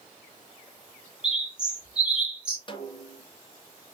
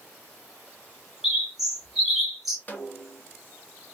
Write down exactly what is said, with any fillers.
(no speech)